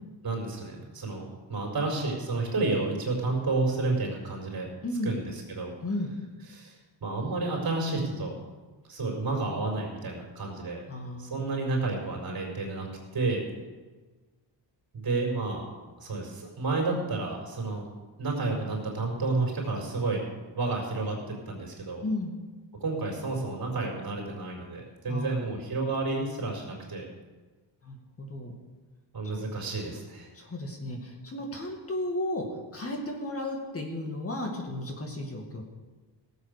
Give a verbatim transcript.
なんですかね、その、ま、新しいそのひとりを一応担当するみたいな感じでうん。つくんですけど、うん。ま、あんまり新しい人とすごい馬が合わないみたいな感じで、そんなにああ。仲良くはなれてなくてで、まあ、そうです。前だったら、その、仲良くなった担当の人からすごい輪が広がってったんですけど、うん。ま、今回そもそも仲良くなれてないので、全然もうああ。広がりすらしなくてなるほど。ま、難しいですね。そうですね。その担当を変えてもらうっていうのは、ちょっと難しい状況